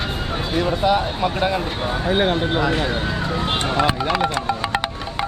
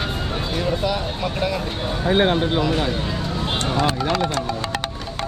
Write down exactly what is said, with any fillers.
ഇവിടുത്തെ മക്കളെ കണ്ടിട്ടോ? ഇല്ല, കണ്ടിട്ടില്ല. ആ ഇതാണ്